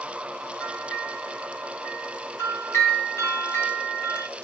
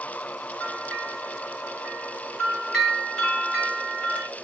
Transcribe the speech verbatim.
(no speech)